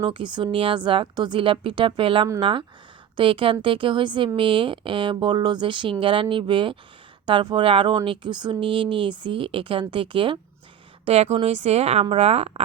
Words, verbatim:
অন্য কিছু নেওয়া যাক। তো জিলাপিটা পেলাম না, তো এখান থেকে হয়েছে মেয়ে বলল যে সিঙ্গারা নিবে, তারপরে আরও অনেক কিছু নিয়ে নিয়েছি এখান থেকে। তো এখন হয়েছে আমরা